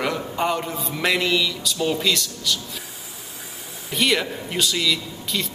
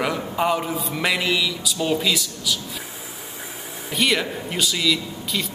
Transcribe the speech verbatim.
out of many small pieces. Here you see Keith